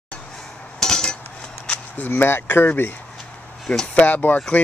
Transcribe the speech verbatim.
This is Matt Kirby doing fat bar clean.